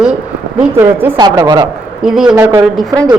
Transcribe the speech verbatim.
Beach வச்சு சாப்பிட போகிறோம். இது எங்களுக்கு ஒரு டிஃப்ரெண்ட்